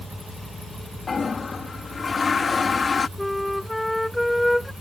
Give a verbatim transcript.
(no speech)